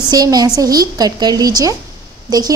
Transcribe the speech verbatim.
Same ऐसे ही cut कर लीजिए। देखिए